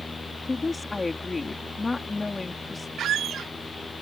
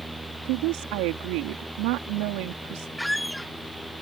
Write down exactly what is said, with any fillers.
To this I agreed, not knowing precisely.